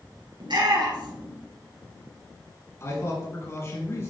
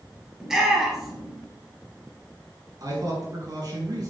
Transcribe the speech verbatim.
Ass! I thought the precaution reasonable.